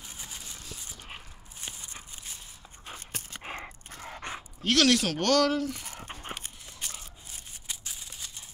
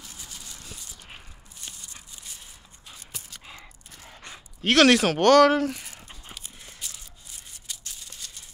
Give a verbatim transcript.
You gonna need some water?